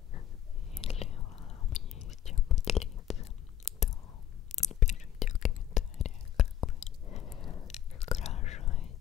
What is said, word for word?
Если вам есть чем поделиться, то пишите в комментариях, как вы скрашиваете